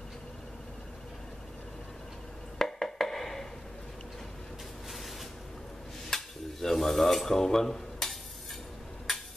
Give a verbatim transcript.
זה מרק כמובן.